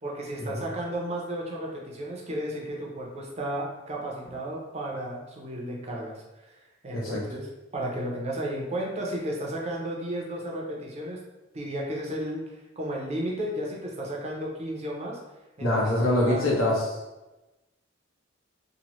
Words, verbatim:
Porque si estás Ujú. sacando más de ocho repeticiones, quiere decir que tu cuerpo está capacitado para subirle cargas. Exacto. Entonces, para que lo tengas ahí en cuenta, si te está sacando diez doce repeticiones, diría que ese es el, como el límite. Ya si te está sacando quince o más, Nada, estás entonces sacando quince, ya, estás.